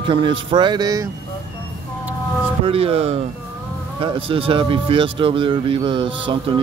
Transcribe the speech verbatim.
Coming here, it's Friday. It's pretty, uh, it says Happy Fiesta over there, Viva Santo Niño.